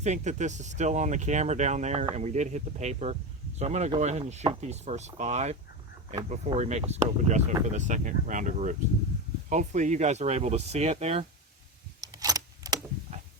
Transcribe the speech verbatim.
think that this is still on the camera down there, and we did hit the paper. So I'm going to go ahead and shoot these first five and before we make a scope adjustment for the second round of groups. Hopefully you guys are able to see it there.